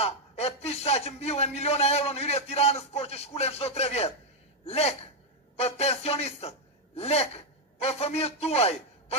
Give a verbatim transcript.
e fisha që mbyllen miliona euro në hyrje Tiranës, por që shkulen çdo tre vjet. Lek për pensionistët, lek për fëmijët tuaj,